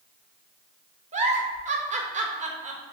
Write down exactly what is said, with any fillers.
(no speech)